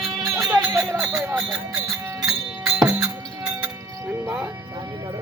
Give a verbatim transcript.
நண்பா